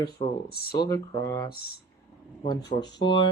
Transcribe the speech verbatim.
Beautiful silver cross. One four four.